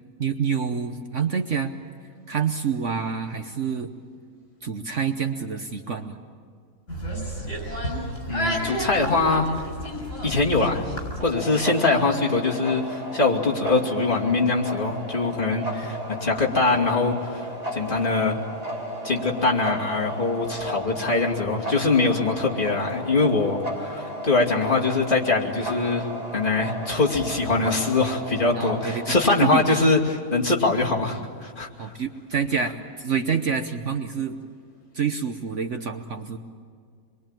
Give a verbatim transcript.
你你有好像在家看书啊，还是煮菜这样子的习惯吗？煮菜的话，以前有啦，或者是现在的话，最多就是下午肚子饿煮一碗面这样子咯，就可能加个蛋，然后简单的煎个蛋啊，然后炒个菜这样子咯，就是没有什么特别的啦。因为我对我来讲的话，就是在家里就是奶奶做自己喜欢的事哦比较多，吃饭的话就是能吃饱就好啊。哦，就在家，所以在家的情况你是最舒服的一个状况是？